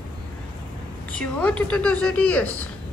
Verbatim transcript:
Чего ты туда залез?